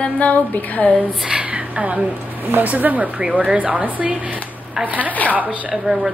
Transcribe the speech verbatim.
them though, because um, most of them were pre-orders, honestly. I kind of forgot whichever were